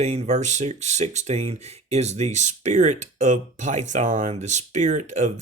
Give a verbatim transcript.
verse sixteen is the spirit of Python, the spirit of